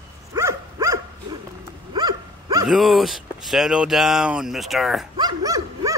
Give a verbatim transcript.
Zeus, settle down, mister.